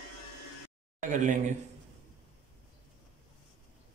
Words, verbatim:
कर लेंगे।